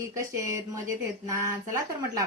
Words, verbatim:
कसे आहेत, मजेत आहेत ना? चला तर म्हटलं